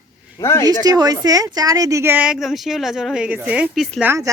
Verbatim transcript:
বৃষ্টি হয়েছে চারিদিকে একদম শিউলা জড়ো হয়ে গেছে পিছলা।